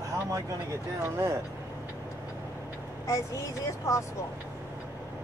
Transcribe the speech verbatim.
How am I going to get down that? As easy as possible.